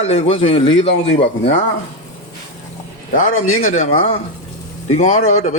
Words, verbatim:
လေခွန်းဆိုရင်၄သောင်းဈေးပါခင်ဗျာဒါတော့မြင်းကတဲ့မှာဒီကောင်ကတော့